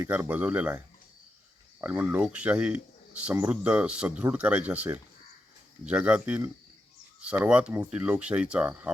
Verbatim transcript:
अधिकार बजावलेला आहे आणि म्हणून लोकशाही समृद्ध सदृढ करायची असेल, जगातील सर्वात मोठी लोकशाहीचा हा